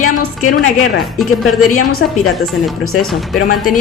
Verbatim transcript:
Sabíamos que era una guerra y que perderíamos a piratas en el proceso, pero manteníamos